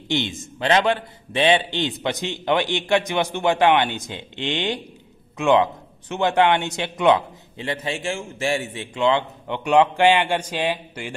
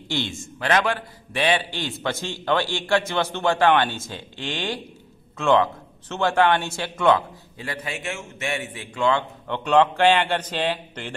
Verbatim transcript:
Is, બરાબર. There is પછી હવે એક જ વસ્તુ બતાવવાની છે, એ ક્લોક. શું બતાવવાની છે? ક્લોક. એટલે થઈ ગયું ધેર ઇઝ એ ક્લોક. હવે ક્લોક કયા આગળ છે? તો એ